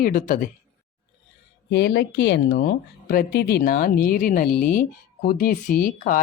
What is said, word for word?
ಇಡುತ್ತದೆ. ಏಲಕ್ಕಿಯನ್ನು ಪ್ರತಿದಿನ ನೀರಿನಲ್ಲಿ ಕುದಿಸಿ ಕಾಯಿ